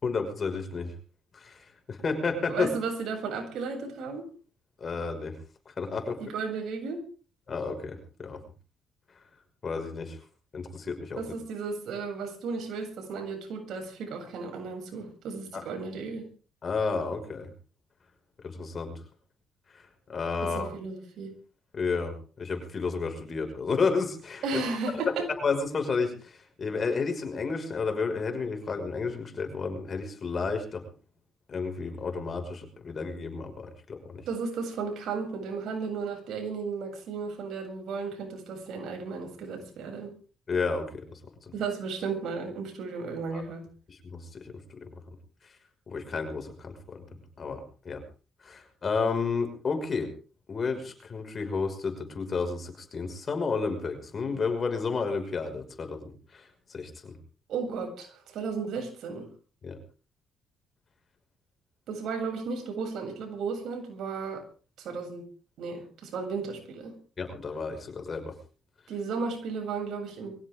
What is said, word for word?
Hundertprozentig nicht. Weißt du, was sie davon abgeleitet haben? Äh, nee, keine Ahnung. Die goldene Regel? Ah, okay, ja. Weiß ich nicht. Interessiert mich auch Das nicht. ist dieses, äh, was du nicht willst, dass man dir tut, das füg auch keinem anderen zu. Das ist die Ah, goldene Regel. ah, okay. Interessant. Das ist auch Äh, Philosophie. ja, ich habe Philo sogar studiert. Also, das, aber es ist wahrscheinlich, hätte ich es in Englisch, oder hätte mir die Frage im Englischen gestellt worden, hätte ich es vielleicht doch irgendwie automatisch wiedergegeben, aber ich glaube auch nicht. Das ist das von Kant mit dem Handel nur nach derjenigen Maxime, von der du wollen könntest, dass sie ein allgemeines Gesetz werde. Ja, okay, das macht Sinn. Das hast du bestimmt mal im Studium irgendwann gehört. Ich musste ich im Studium machen, wo ich kein großer Kant-Freund bin. Aber ja. Ähm, okay. Which country hosted the twenty sixteen Summer Olympics? Hm? Wer- Wo war die Sommerolympiade zwanzig sechzehn? Oh Gott, zwanzig sechzehn. Ja. Das war, glaube ich, nicht Russland. Ich glaube, Russland war zweitausend, nee, das waren Winterspiele. Ja, und da war ich sogar selber. Die Sommerspiele waren, glaube ich, im